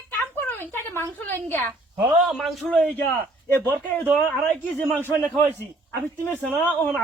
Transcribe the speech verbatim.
কাম করো তাহলে মাংস লইন গা হ্যাঁ মাংস লই গা এ বরকে ধর আড়াই কেজি মাংস এনে খাওয়াইছি আমি তিমেছে না